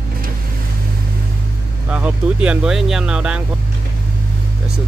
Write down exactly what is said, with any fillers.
Và hộp túi tiền với anh em nào đang có cái sự